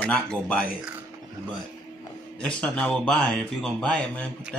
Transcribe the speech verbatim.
not go buy it, but there's something I will buy. And if you're gonna buy it, man, put that